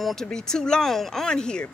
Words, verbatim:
I want to be too long on here.